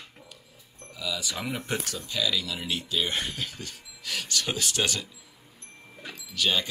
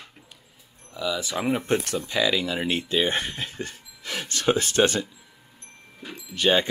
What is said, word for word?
Uh, so I'm going to put some padding underneath there so this doesn't jack